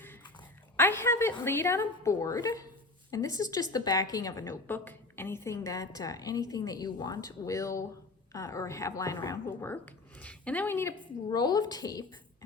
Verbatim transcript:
I have it laid on a board, and this is just the backing of a notebook. Anything that uh, anything that you want will uh, or have lying around will work. And then we need a roll of tape.